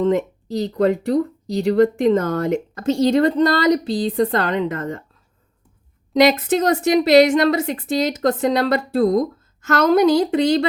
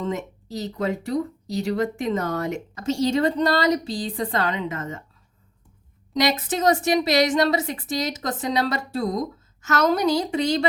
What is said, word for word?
മൂന്ന് equal to ഇരുപത്തിനാല്. അപ്പോൾ ഇരുപത്തിനാല് പീസസ് ആണ് ഉണ്ടാകുക. Next question page number sixty eight question number two. How many three by